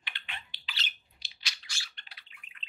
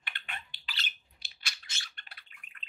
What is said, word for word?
(no speech)